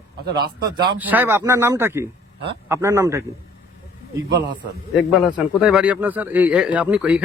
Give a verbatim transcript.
আচ্ছা রাস্তা জাম। সাহেব আপনার নামটা কি? হ্যাঁ আপনার নামটা কি? ইকবাল হাসান। ইকবাল হাসান, কোথায় বাড়ি আপনার স্যার? এই আপনি